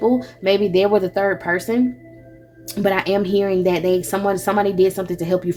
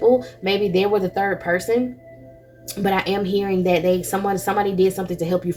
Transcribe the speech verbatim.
maybe there was a third person, but I am hearing that they someone somebody did something to help you